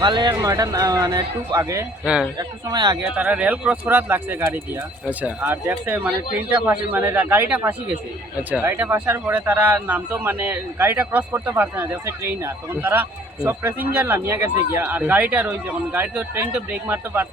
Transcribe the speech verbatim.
সকালের নয়টা মানে একটু আগে হ্যাঁ একটু সময় আগে তারা রেল ক্রস করাত লাগছে গাড়ি দিয়া। আচ্ছা। আর দেখছে মানে ট্রেনটা ফাঁসি মানে গাড়িটা ফাঁসি গেছে। আচ্ছা। গাড়িটা ফাঁসার পরে তারা নামতো মানে গাড়িটা ক্রস করতে পারছে না, দেখছে ট্রেন আর তখন তারা সব প্যাসেঞ্জার নামিয়ে গেছে গিয়া আর গাড়িটা রয়েছে মানে গাড়ি তো ট্রেন তো ব্রেক মারতে পারছে